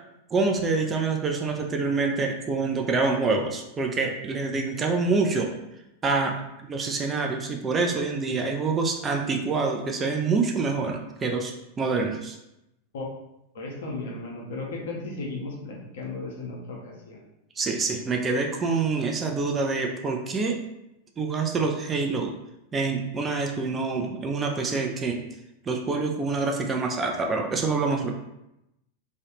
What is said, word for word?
cómo se dedicaban las personas anteriormente cuando creaban juegos, porque les dedicaban mucho a los escenarios y por eso hoy en día hay juegos anticuados que se ven mucho mejor que los modernos. O por esto, mi hermano, pero ¿qué tal si seguimos platicando de eso en otra ocasión? Sí, sí, me quedé con esa duda de por qué jugaste los Halo en una Xbox y no en una P C que los vuelve con una gráfica más alta, pero eso lo hablamos luego.